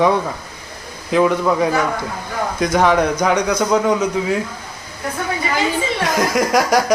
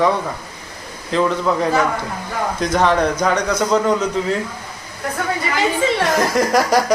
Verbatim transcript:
जाऊ का? एवढंच बघायला आलतो. ते झाड झाड कसं बनवलं तुम्ही? कसं म्हणजे पेन्सिल